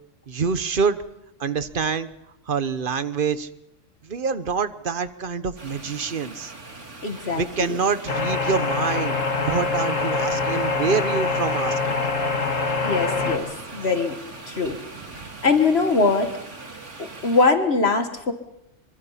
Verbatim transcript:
You should understand her language. We are not that kind of magicians. We Exactly. cannot read your mind. What are you asking? Where are you from asking? Yes, yes, very true. And you know what? One last fo-